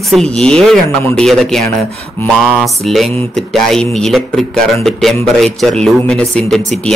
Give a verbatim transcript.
ഫിസിക്സിൽ ഏഴെണ്ണമുണ്ട്. ഏതൊക്കെയാണ്? Mass, length, time, electric current, temperature, luminous intensity